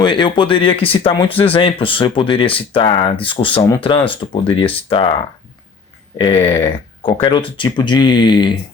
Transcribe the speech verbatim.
Eu poderia aqui citar muitos exemplos. Eu poderia citar discussão no trânsito, poderia citar é, qualquer outro tipo de,